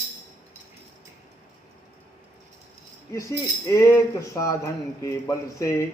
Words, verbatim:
इसी एक साधन के बल से